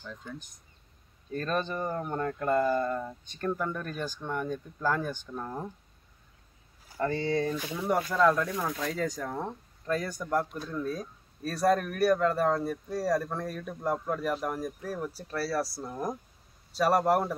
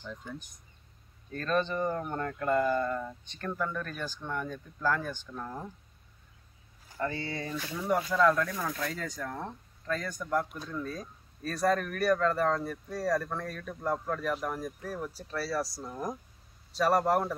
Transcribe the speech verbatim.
Hi friends, ఈరోజు మనం ఇక్కడ చికెన్ తండూరీ చేసుకున్నాం అని చెప్పి ప్లాన్ చేసుకున్నాము. అది ఇంతకుముందు ఒకసారి ఆల్రెడీ మనం ట్రై చేసాము. ట్రై చేస్తే బాగా కుదిరింది. ఈసారి వీడియో పెడదామని చెప్పి అది పనిగా యూట్యూబ్లో అప్లోడ్ చేద్దామని చెప్పి వచ్చి ట్రై చేస్తున్నాము. చాలా బాగుంటుంది.